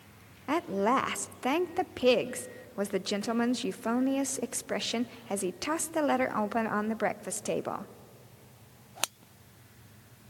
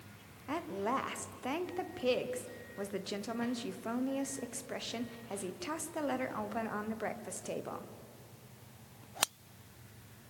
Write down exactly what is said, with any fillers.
"At last, thank the pigs," was the gentleman's euphonious expression as he tossed the letter open on the breakfast table.